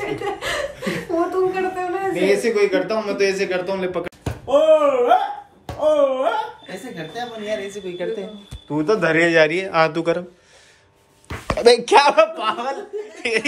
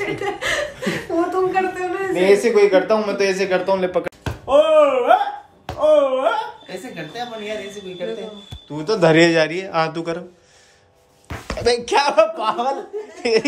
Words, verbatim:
वो तुम करते हो ना ऐसे। नहीं ऐसे कोई करता हूँ मैं तो ऐसे करता हूँ ले पकड़ ओ ओ ऐसे करते हैं अपन यार ऐसे कोई करते हैं। तू तो धरे जा रही है आ तू कर। अबे क्या पागल